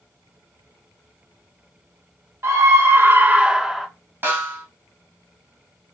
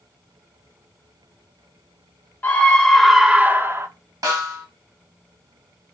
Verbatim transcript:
(no speech)